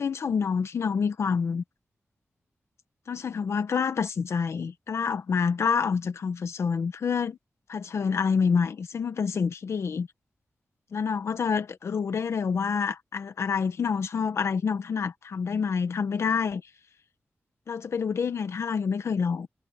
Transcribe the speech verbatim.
ชื่นชมน้องที่น้องมีความต้องใช้คำว่ากล้าตัดสินใจกล้าออกมากล้าออกจากคอมฟอร์ z โซนเพื่อเผชิญอะไรใหม่ๆซึ่งมันเป็นสิ่งที่ดีแล้วน้องก็จะรู้ได้เร็วว่าอะอะไรที่น้องชอบอะไรที่น้องถนัดทำได้ไหมทำไม่ได้เราจะไปรู้ได้ยังไงถ้าเรายังไม่เคยลอง